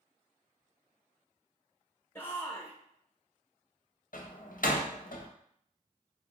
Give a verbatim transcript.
Die!